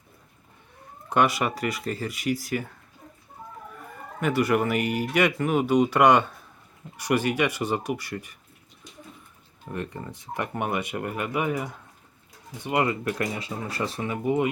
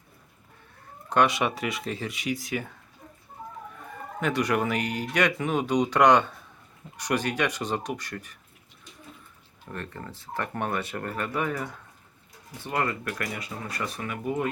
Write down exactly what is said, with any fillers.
каша, трішки гірчиці. Не дуже вони її їдять, ну до утра що з'їдять, що затопчуть, викинеться. Так малеча виглядає. Зважить би, звісно, часу не було.